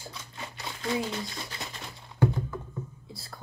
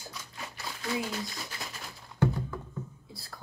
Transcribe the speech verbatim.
freeze. It's cold.